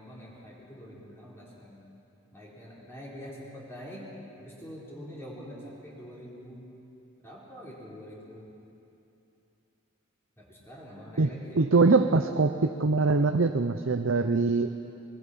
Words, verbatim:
naik naik itu dua ribu enam belas kan, naiknya naik ya sempat naik, habis itu turunnya jauh banget sampai dua ribu berapa gitu, dua ribu. Tapi sekarang naik lagi. Itu aja pas COVID kemarin aja tuh Mas ya, dari